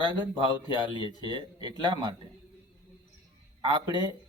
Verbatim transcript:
પરંપરાગત ભાવથી હાલીએ છીએ એટલા માટે આપણે